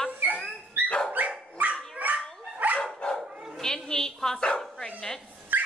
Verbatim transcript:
Doctor, one year old, in heat, possibly pregnant.